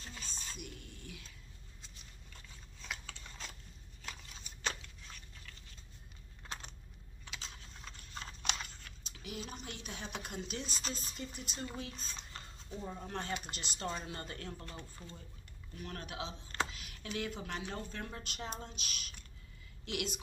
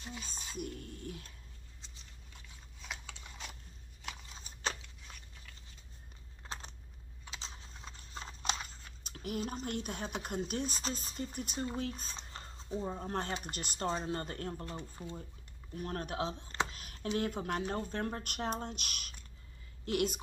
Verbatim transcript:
Let's see. And I'm gonna either have to condense this fifty-two weeks, or I'm gonna have to just start another envelope for it, one or the other. And then for my November challenge, it is